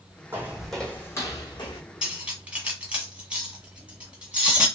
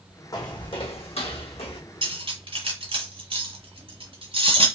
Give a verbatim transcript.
(no speech)